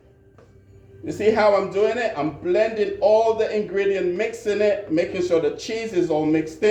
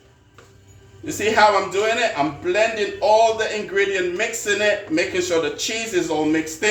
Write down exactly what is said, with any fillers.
You see how I'm doing it? I'm blending all the ingredient, mixing it, making sure the cheese is all mixed in.